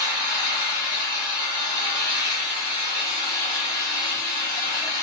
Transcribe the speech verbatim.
(no speech)